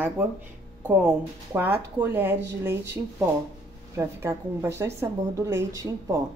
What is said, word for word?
água com quatro colheres de leite em pó, para ficar com bastante sabor do leite em pó.